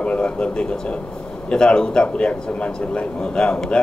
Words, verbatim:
गर्दैको छ, यताबाट उता पुर्याएको छ मान्छेहरूलाई हुँदा हुँदा